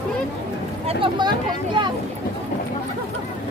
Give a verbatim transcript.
Ito mga kuya.